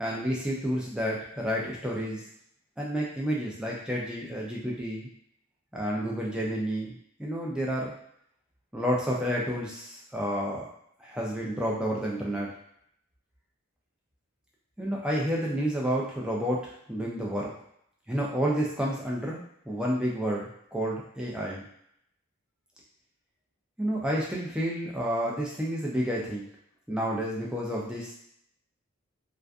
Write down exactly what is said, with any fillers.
and we see tools that write stories and make images like Chat G- uh, G P T and Google Gemini. You know, there are lots of A I tools uh, has been dropped over the internet. You know, I hear the news about robot doing the work. You know, all this comes under one big word called A I. You know, I still feel uh, this thing is big, I think, nowadays because of this